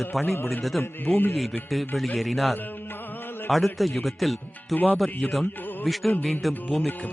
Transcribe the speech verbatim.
பணி முடிந்ததும் பூமியை விட்டு வெளியேறினார். அடுத்த யுகத்தில் துவாபர் யுகம், விஷ்ணு மீண்டும் பூமிக்கு